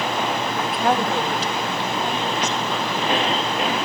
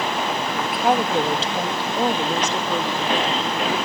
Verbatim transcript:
Caterpillar tend to hibernate.